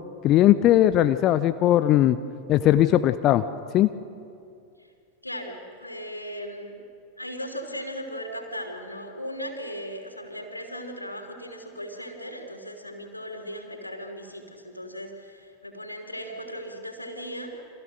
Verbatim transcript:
Cliente realizado, así por mm, el servicio prestado, ¿sí? Claro, eh, hay dos opciones de poder tratarlo, ¿no? Una que, o sea, la empresa donde trabajo tiene su call center, entonces a mí todos los días me cargan visitas, entonces me ponen tres, cuatro visitas al día